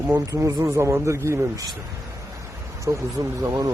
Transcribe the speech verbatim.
Montumu uzun zamandır giymemiştim. Çok uzun bir zaman oldu.